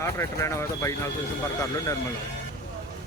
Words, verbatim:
ਆਹ ਟਰੈਕਟਰ ਲੈਣਾ ਹੋਇਆ ਤਾਂ ਬਾਈ ਨਾਲ ਤੁਸੀਂ ਸੰਪਰਕ ਕਰ ਲਓ ਨਿਰਮਲ ਨਾਲ।